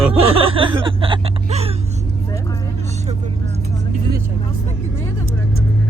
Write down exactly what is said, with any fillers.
Bizi de çek. Aslında güneye de bırakabiliriz.